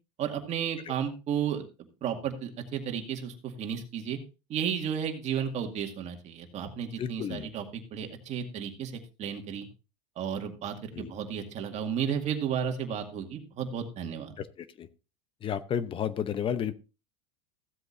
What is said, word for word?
और अपने अरे काम को प्रॉपर त अच्छे तरीके से उसको फिनिश कीजिए। यही जो है जीवन का उद्देश्य होना चाहिए। तो आपने जितनी बिल्कुल, सारी टॉपिक बड़े अच्छे तरीके से एक्सप्लेन करी और बात करके जी, बहुत ही अच्छा लगा। उम्मीद है फिर दोबारा से बात होगी। बहुत-बहुत धन्यवाद। डेफ़िनिटली। जी, आपका भी बहुत-बहुत धन्यवाद मेरी